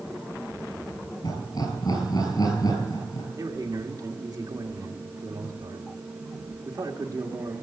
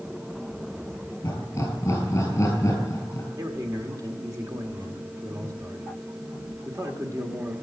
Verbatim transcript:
They were ignorant and easygoing men, for the most part. We thought a good deal more